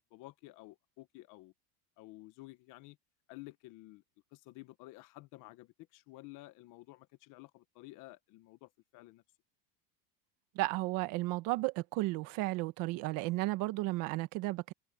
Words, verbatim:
باباكِ أو أخوكِ أو أو زوجِك يعني قال لِك ال القصة دي بطريقة حادة ما عجبتكش والّا الموضوع ما كانش ليه علاقة بالطريقة، الموضوع في الفعل نفسه؟ لأ، هو الموضوع ب كُلّه فِعل وطريقة، لإن أنا برضه لمّا أنا كده باك